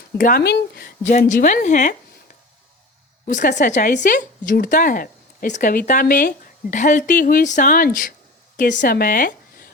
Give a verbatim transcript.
ग्रामीण जनजीवन है उसका सच्चाई से जुड़ता है। इस कविता में ढलती हुई सांझ के समय